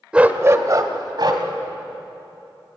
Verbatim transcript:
(no speech)